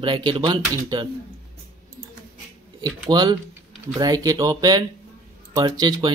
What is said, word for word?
bracket बंद inter equal bracket open purchase